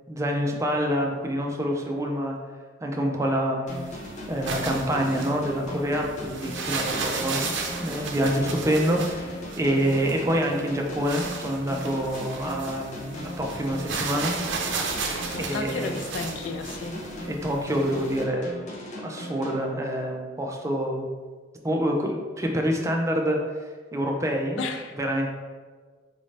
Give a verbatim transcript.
zaino in spalla, quindi non solo Seoul ma anche un po' la, eh, la campagna, no, della Corea, quindi un viaggio stupendo, e, e poi anche in Giappone, sono andato a, a Tokyo una settimana. Anche l'ho vista in Cina, sì. E Tokyo, devo dire, assurda, è un posto per gli standard europei veramente